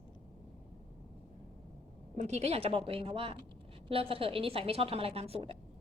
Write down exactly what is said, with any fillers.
บางทีก็อยากจะบอกตัวเองนะว่าเลิกซะเถอะไอ้นิสัยไม่ชอบทำอะไรตามสูตรอะ